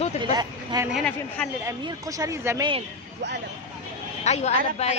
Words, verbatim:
يعني هنا في محل الامير كشري زمان وقلب. ايوه قلب بقى.